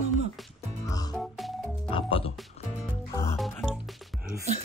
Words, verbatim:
아빠도.